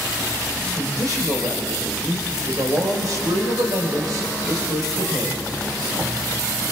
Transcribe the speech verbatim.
Conditional application with a long string of amendments is first proposed.